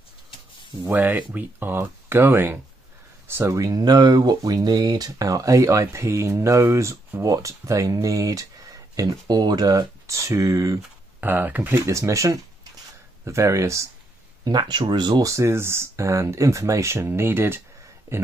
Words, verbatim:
where we are going. So we know what we need. Our A I P knows what they need in order to uh, complete this mission. The various natural resources and information needed